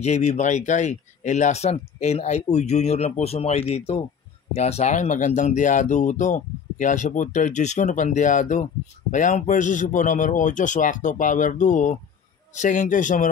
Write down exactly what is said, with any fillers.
J B Bakaykay. Eh last one, N I Uy Junior lang po sumakay dito. Kaya sa akin, magandang diado to. Kaya siya po third choice ko na pandiado. Kaya ang first choice ko po, number eight, Swakto Power Duo. Second choice, number